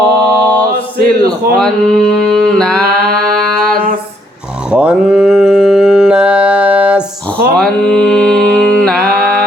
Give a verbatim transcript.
sil khannas khannas khannas